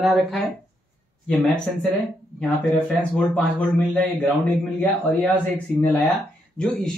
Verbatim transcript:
बना रखा है। ये मैप सेंसर है, यहाँ पे रेफरेंस वोल्ट पांच वोल्ट मिल रहा है, ग्राउंड एक मिल गया और यहाँ से एक सिग्नल आया जो